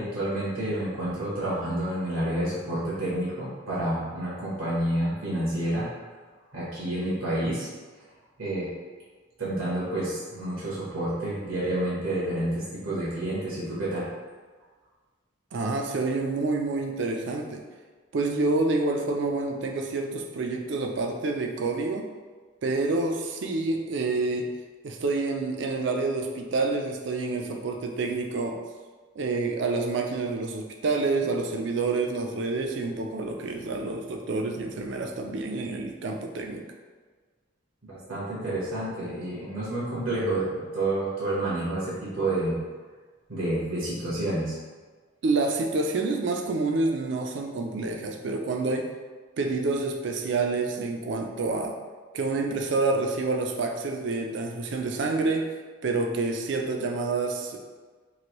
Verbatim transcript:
Actualmente me encuentro trabajando en el área de soporte técnico para una compañía financiera aquí en mi país, eh, dando pues mucho soporte diariamente a diferentes tipos de clientes. ¿Y tú qué tal? Ah, se oye muy, muy interesante. Pues yo de igual forma, bueno, tengo ciertos proyectos aparte de código, pero sí eh, estoy en, en el área de hospitales, estoy en el soporte técnico eh, a las máquinas de los hospitales, a los servidores, las redes y un poco a lo que es a los doctores y enfermeras también en el campo técnico. Bastante interesante y no es muy complejo todo, todo el manejo de ese tipo de, de, de situaciones. Las situaciones más comunes no son complejas, pero cuando hay pedidos especiales en cuanto a que una impresora reciba los faxes de transfusión de sangre, pero que ciertas llamadas